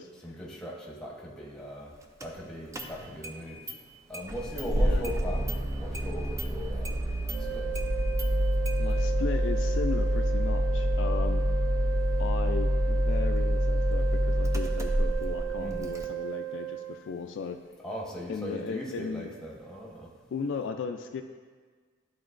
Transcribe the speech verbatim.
some good stretches, that could be uh, that could be that could be the move. Um, what's your what's your plan? What's your, what's your uh, split? My split is similar, pretty much. Um, I vary in the sense that because I do play football, I can't mm. always have a leg day just before. So oh, so you, so you do skip legs then? Oh. Well, no, I don't skip.